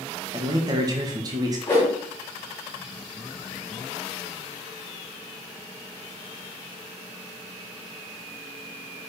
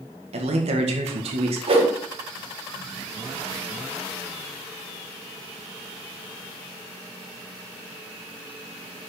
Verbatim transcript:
I believe they returned from two weeks ago.